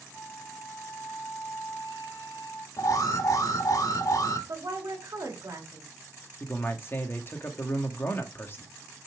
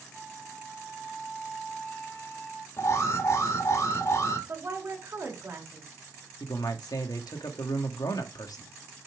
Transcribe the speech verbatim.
But why wear colored glasses? People might say they took up the room of grown-up person.